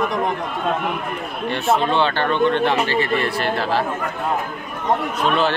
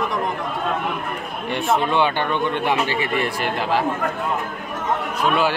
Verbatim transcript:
ষোলো আঠারো করে দাম রেখে দিয়েছে দাদা। ষোলো